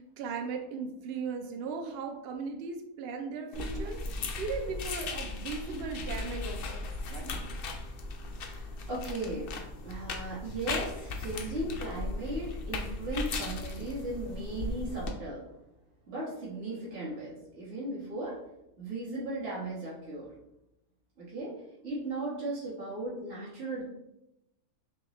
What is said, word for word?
Climate influence, you know, how communities plan their future even before a visible damage occurs. What? Okay, uh, yes, changing climate influence communities in many subtle but significant ways, even before visible damage occur. Okay, it not just about natural